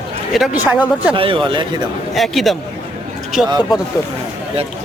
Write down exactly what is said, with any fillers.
এটা কি সাইকেল ধরছেন? একই দাম একই দাম চুয়াত্তর পঁচাত্তর।